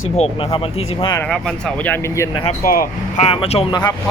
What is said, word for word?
สิบหกนะครับวันที่สิบห้านะครับวันเสาร์ยามเย็นๆนะครับก็พามาชมนะครับ